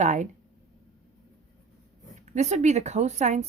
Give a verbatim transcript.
side. This would be the cosine